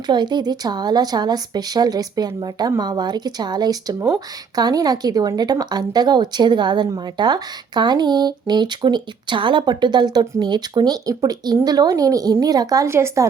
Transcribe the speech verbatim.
ఇంట్లో అయితే ఇది చాలా చాలా స్పెషల్ రెసిపీ అనమాట. మా వారికి చాలా ఇష్టము. కానీ నాకు ఇది వండటం అంతగా వచ్చేది కాదనమాట. కానీ నేర్చుకుని చాలా పట్టుదలతో నేర్చుకుని ఇప్పుడు ఇందులో నేను ఎన్ని రకాలు చేస్తాను